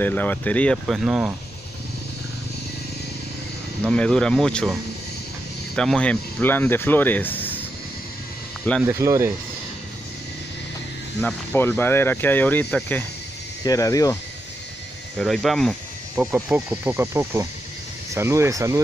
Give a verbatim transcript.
La batería pues no, no me dura mucho. Estamos en plan de flores. Plan de flores. Una polvadera que hay ahorita que quiera Dios. Pero ahí vamos, poco a poco, poco a poco. Saludes, saludes.